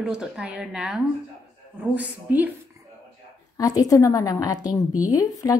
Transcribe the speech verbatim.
Luto tayo ng roast beef. At ito naman ang ating beef.